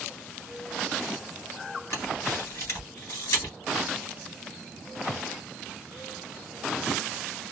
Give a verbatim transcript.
(no speech)